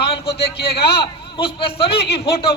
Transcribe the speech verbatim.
को देखिएगा, उस पे सभी की फोटो